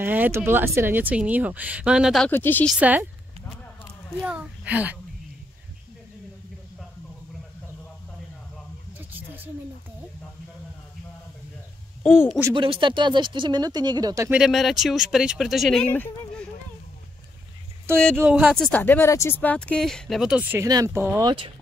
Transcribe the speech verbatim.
Ne, to bylo asi na něco jiného. Má Natálko, těšíš se? Jo. Hele. Za čtyři minuty? Uh, už budou startovat za čtyři minuty někdo, tak my jdeme radši už pryč, protože nevíme. To je dlouhá cesta, jdeme radši zpátky, nebo to stihneme, pojď.